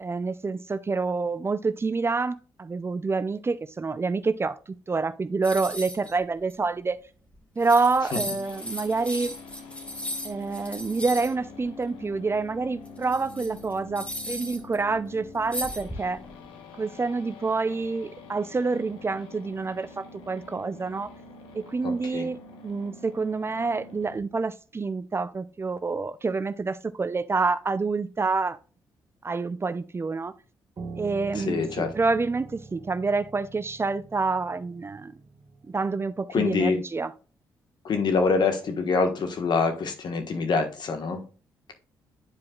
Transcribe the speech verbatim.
ehm, nel senso che ero molto timida, avevo due amiche che sono le amiche che ho tuttora, quindi loro le terrei belle solide, però eh, magari eh, mi darei una spinta in più, direi magari prova quella cosa, prendi il coraggio e falla perché col senno di poi hai solo il rimpianto di non aver fatto qualcosa, no? E quindi Ok. mh, secondo me la- un po' la spinta proprio, che ovviamente adesso con l'età adulta hai un po' di più, no? E mh, Sì, sì, certo. probabilmente sì, cambierei qualche scelta in- dandomi un po' più di Quindi, energia. quindi lavoreresti più che altro sulla questione timidezza, no?